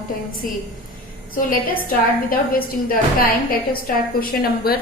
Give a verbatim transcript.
and see. So let us start without wasting the time. Let us start question number